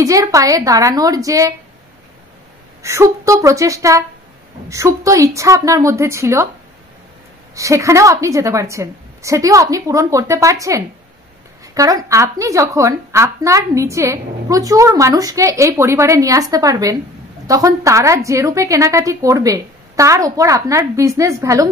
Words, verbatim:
নিজের পায়ে দাঁড়ানোর যে সুপ্ত প্রচেষ্টা, সুপ্ত ইচ্ছা আপনার মধ্যে ছিল, সেখানেও আপনি যেতে পারছেন, সেটিও আপনি পূরণ করতে পারছেন। কারণ আপনি যখন আপনার নিচে প্রচুর মানুষকে এই পরিবারে নিয়ে আসতে পারবেন, তখন তারা যে রূপে কেনাকাটি করবে তার উপর আপনার বিজনেস ভ্যালু